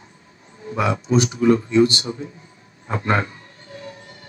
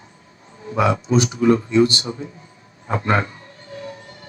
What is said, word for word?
বা পোস্টগুলো ভিউজ হবে, আপনার